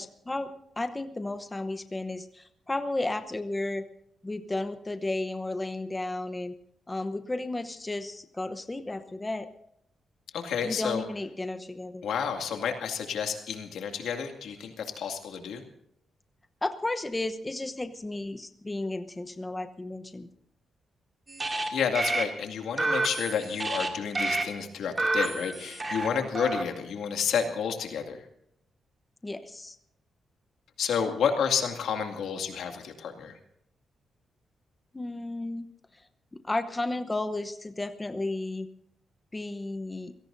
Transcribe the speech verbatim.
prob I think the most time we spend is probably after we're we've done with the day and we're laying down and, um, we pretty much just go to sleep after that. Okay, We don't so even eat dinner together. wow, so might I suggest eating dinner together? Do you think that's possible to do? Of course it is, it just takes me s being intentional like you mentioned. Yeah, that's right, and you wanna make sure that you are doing these things throughout the day, right? You wanna grow together, you wanna set goals together. Yes. So, what are some common goals you have with your partner? Hmm, our common goal is to definitely be